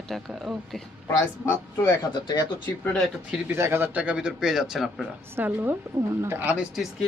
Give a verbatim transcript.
টাকা। ওকে, প্রাইস মাত্র এক হাজার টাকা। এত চিপ রেটে একটা থ্রি পিস এক হাজার টাকার ভিতর পেয়ে যাচ্ছেন আপনারা। সালোয়ার ওড়না আনস্টিচ